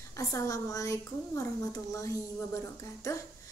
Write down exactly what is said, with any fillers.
Assalamualaikum warahmatullahi wabarakatuh.